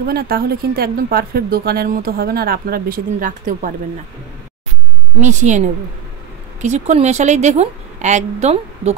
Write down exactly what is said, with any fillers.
থাকবে না তাহলে কিন্তু একদম পারফেক্ট দোকানের মতো হবে না, আর আপনারা বেশি দিন রাখতেও পারবেন না। মিশিয়ে নেব, কিছুক্ষণ মেশালেই দেখুন একদম